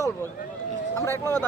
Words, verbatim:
আমরা একলা